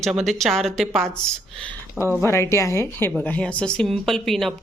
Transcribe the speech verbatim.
याच्यामध्ये चार ते पाच व्हरायटी आहे. हे बघा, हे असं सिंपल पिन अप